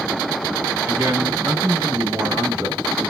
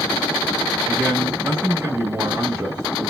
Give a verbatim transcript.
Again, nothing can be more unjust